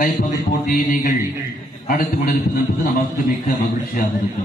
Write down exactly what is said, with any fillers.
போட்டி நீங்கள் நடத்தி கொண்டிருப்பது என்பது நமக்கு மிக்க மகிழ்ச்சியாக இருக்கிறது.